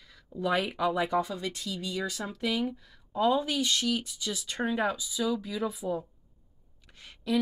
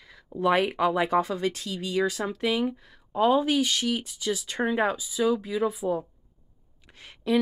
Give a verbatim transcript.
light, like off of a T V or something. All these sheets just turned out so beautiful. And